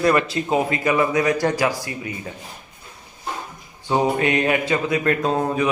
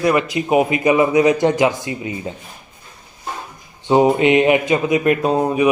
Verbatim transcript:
ਤੇ ਵੱਛੀ ਕਾਫੀ ਕਲਰ ਦੇ ਵਿੱਚ ਹੈ, ਜਰਸੀ ਬਰੀਡ ਹੈ। ਸੋ ਇਹ ਐਚ ਐਫ ਦੇ ਪੇਟੋਂ ਜਦੋਂ